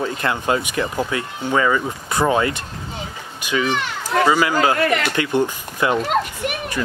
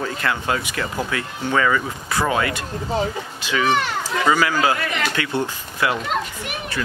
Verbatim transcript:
What you can, folks, get a poppy and wear it with pride to remember the people that fell during